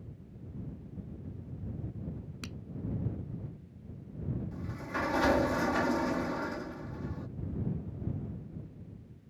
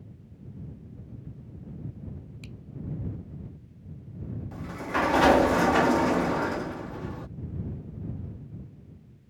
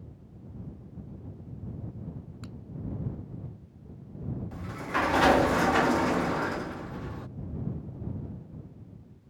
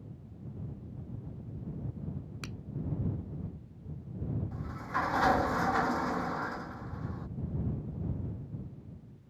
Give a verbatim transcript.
(no speech)